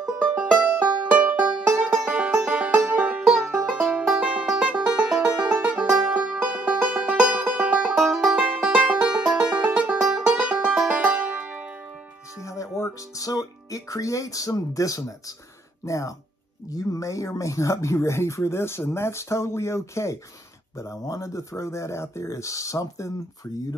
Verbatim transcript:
See how that works? So it creates some dissonance. Now, you may or may not be ready for this, and that's totally okay. But I wanted to throw that out there as something for you to